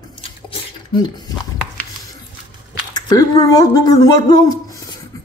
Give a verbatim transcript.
Ich bin was, du bist was.